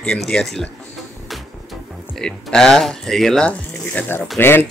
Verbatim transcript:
केमती आसिला एटा हेगला एटा तार पेंट